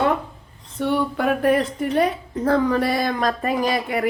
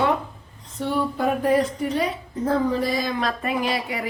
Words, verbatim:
super ടേസ്റ്റില് നമ്മുടെ മത്തങ്ങ കറി